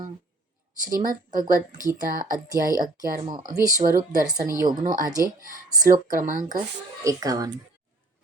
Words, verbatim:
શ્રીમદ ભગવદ્ ગીતા અધ્યાય અગિયારમો વિશ્વરૂપ દર્શન યોગનો આજે શ્લોક ક્રમાંક એકાવન.